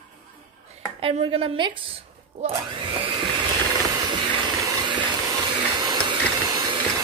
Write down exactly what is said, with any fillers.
And we're gonna mix. Whoa.